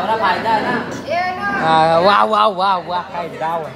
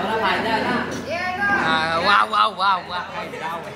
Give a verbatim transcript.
फायदा है ना। वाह वाह वाह वाह